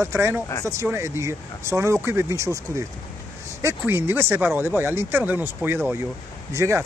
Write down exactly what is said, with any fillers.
al treno a stazione e dice sono venuto qui per vincere lo scudetto. E quindi queste parole poi all'interno di uno spogliatoio dice cazzo